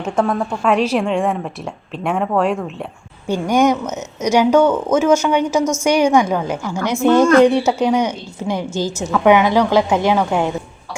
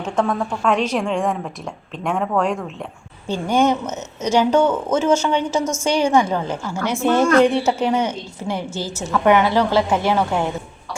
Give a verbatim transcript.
പിത്തം വന്നപ്പോൾ പരീക്ഷയൊന്നും എഴുതാനും പറ്റില്ല. പിന്നെ അങ്ങനെ പോയതുമില്ല. പിന്നെ രണ്ടോ ഒരു വർഷം കഴിഞ്ഞിട്ട് എന്തോ സേ എഴുതാനല്ലോ അല്ലേ, അങ്ങനെ സേ ഒക്കെ എഴുതിയിട്ടൊക്കെയാണ് പിന്നെ ജയിച്ചത്. അപ്പോഴാണല്ലോ മക്കളെ കല്യാണമൊക്കെ ആയത്.